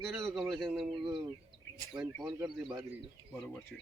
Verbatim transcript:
કર્યો તો કમલેશ, ફોન કરજે બાજરી બરોબર છે.